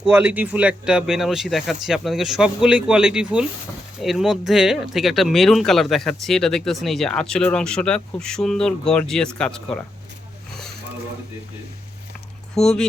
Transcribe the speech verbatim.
কোয়ালিটিফুল একটা বেনারসি দেখাচ্ছি আপনাদেরকে, সবগুলোই কোয়ালিটিফুল। এর মধ্যে থেকে একটা মেরুন কালার দেখাচ্ছি, এটা দেখতেছেন এই যে আঁচলের অংশটা খুব সুন্দর গর্জিয়াস কাজ করা, খুবই